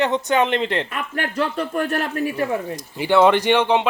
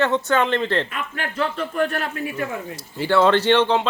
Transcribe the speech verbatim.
হচ্ছে আনলিমিটেড, আপনার যত প্রয়োজন আপনি নিতে পারবেন। এটা অরিজিনাল কোম্পানি।